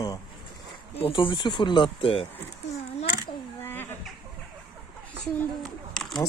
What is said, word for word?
Otobüsü fırlattı. Nasıl?